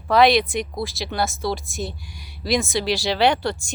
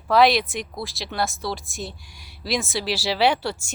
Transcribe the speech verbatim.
Пає цей кущик настурції, він собі живе тут